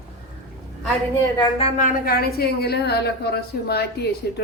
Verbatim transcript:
അരിഞ്ഞ് രണ്ടെണ്ണമാണ് കാണിച്ചെങ്കിലും നല്ല കുറച്ച് മാറ്റി വെച്ചിട്ട്